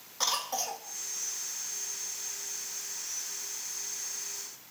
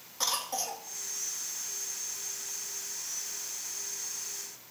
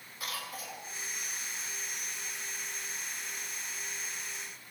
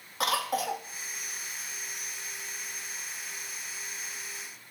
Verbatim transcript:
(no speech)